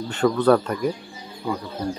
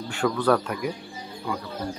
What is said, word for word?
বিষয় বোঝার থাকে আমাকে ফোন